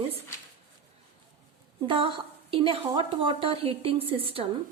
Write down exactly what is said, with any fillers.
is the in a hot water heating system,